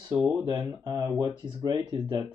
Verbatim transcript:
So then uh, what is great is that